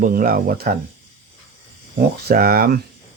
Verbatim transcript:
เบิ่งเล่าว่าทันหกสาม